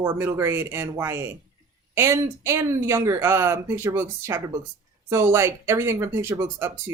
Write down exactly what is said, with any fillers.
for middle grade and Y A, and and younger um picture books, chapter books. So like everything from picture books up to